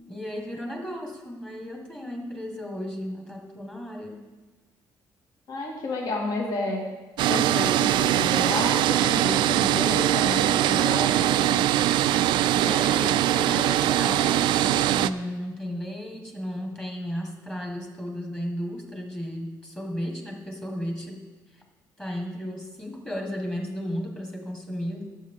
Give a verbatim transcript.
E aí virou negócio. Aí eu tenho a empresa hoje, a Tatu na área. Ai, que legal, mas é projeto geral, assim, especificamente leite artesanal. Não tem leite, não tem as tralhas todas da indústria de sorvete, né? Porque sorvete tá entre os cinco piores alimentos do mundo para ser consumido.